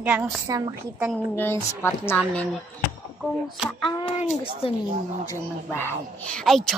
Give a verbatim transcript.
hanggang sa makita niyo yung spot namin kung saan gusto niyo dyan magbahay. Ay,